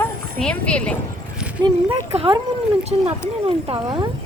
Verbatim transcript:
Same feeling. నేను ఇందాక car ముందు నుంచి అప్పుడు నేను ఉంటావా?